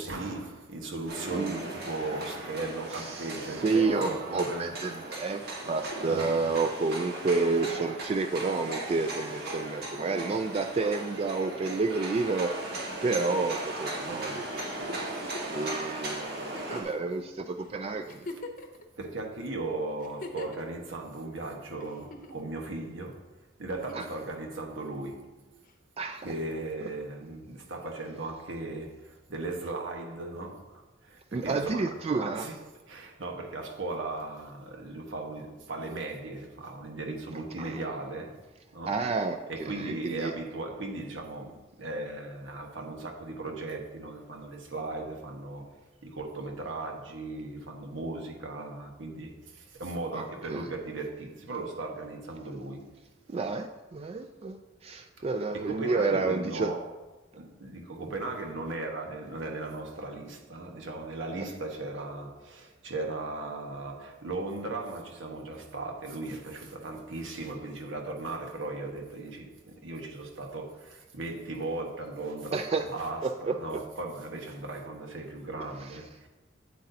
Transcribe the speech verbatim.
sì, in soluzioni tipo sterno, appete. Sì, io ovviamente Enfat o comunque soluzioni economiche tendenzialmente, magari non da tenda o pellegrino, però vabbè, avevo visitato Copenaghen. Perché anche io sto organizzando un viaggio con mio figlio, in realtà lo sta organizzando lui, e sta facendo anche delle slide, no? Perché, addirittura? Insomma, no, perché a scuola lui fa, un, fa le medie, fa un indirizzo multimediale, no? Ah, e quindi è abituato, quindi diciamo eh, fanno un sacco di progetti, no? Fanno le slide, fanno i cortometraggi, fanno musica, quindi è un modo anche per lui per divertirsi, però lo sta organizzando lui. Dai, dai, dai. E quindi era un diciotto. Dico, Copenaghen non era, non è nella nostra lista, diciamo nella lista c'era, c'era Londra, ma ci siamo già stati, lui è piaciuta tantissimo e quindi ci voleva tornare, però io ho detto, io ci, io ci sono stato venti volte a Londra, basta, no? Poi magari ci andrai quando sei più grande.